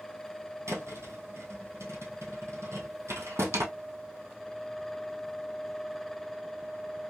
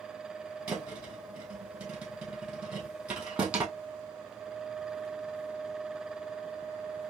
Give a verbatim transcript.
(no speech)